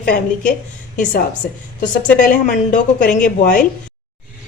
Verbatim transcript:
Family के हिसाब से। तो सबसे पहले हम अंडों को करेंगे बॉयल।